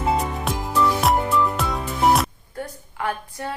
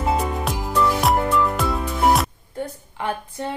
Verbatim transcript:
तर आजच्या